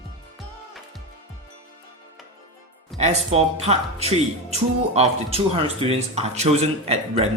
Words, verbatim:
As for part three, two of the two hundred students are chosen at random.